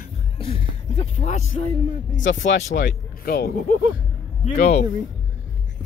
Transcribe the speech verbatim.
It's a flashlight in my face. It's a flashlight. Go. Give Go. It to me.